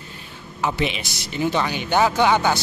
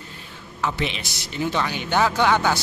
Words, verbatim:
A B S. Ini untuk angin kita ke atas.